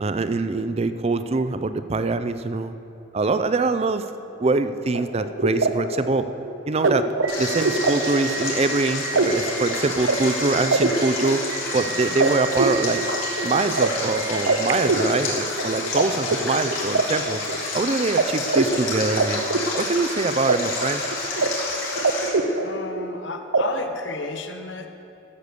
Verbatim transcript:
uh, in, in their culture about the pyramids. You know, a lot. There are a lot of weird things that crazy. For example, you know that the same sculpture is in every, uh, for example, culture, ancient culture, but they, they were a part of like miles of, of, of miles, right? Or like thousands of miles, for example. How do they achieve this together? I mean, what can you say about it, my friend? Um, I, I like creation myth